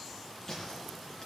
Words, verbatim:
(no speech)